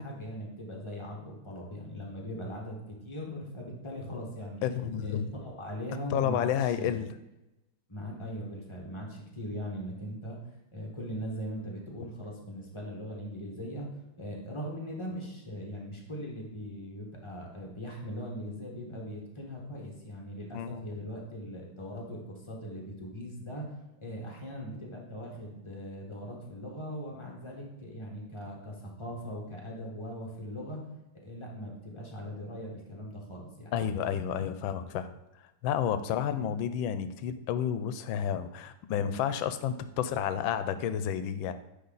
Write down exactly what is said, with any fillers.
حاجه يعني بتبقى زي عرض الطلب، يعني لما بيبقى العدد كتير فبالتالي خلاص يعني الطلب عليها الطلب ما عليها عادش هيقل. مع ايوه بالفعل ما عادش كتير، يعني انك انت آه، كل الناس زي ما انت بتقول خلاص بالنسبه لها اللغه الانجليزيه، آه، رغم ان ده مش يعني مش كل اللي بيبقى آه، بيحمل اللغه الانجليزيه بيبقى بيتقنها كويس، يعني للاسف هي مم. دلوقتي الدورات والكورسات اللي بتجيز ده آه، احيانا بتبقى انت واخد آه، دورات في اللغه، ومع ذلك يعني ك- كثقافه وكادب و- وفي اللغه آه، لا ما بتبقاش على درايه بالكلام ده خالص يعني. ايوه ايوه ايوه فاهمك فاهم. لا هو بصراحه المواضيع دي يعني كتير قوي، وبص هي ما ينفعش اصلا تقتصر على قاعده كده زي دي يعني.